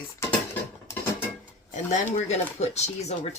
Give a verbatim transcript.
And then we're going to put cheese over